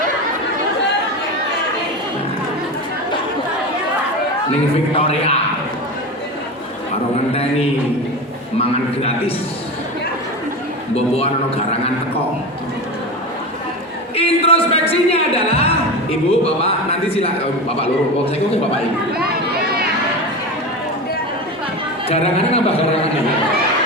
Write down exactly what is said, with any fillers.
Ning Victoria karo ngenteni mangan gratis boboan ono garangan teko. Introspeksinya adalah ibu bapak nanti silakan bapak loro oh, saya kok bapak ini garangannya nambah garangan